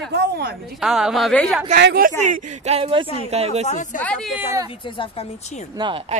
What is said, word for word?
Igual um homem. Ah, uma vez já carregou assim. Carregou assim, carregou assim. Fala sério, só porque tá no vídeo, vocês vão ficar mentindo? Não.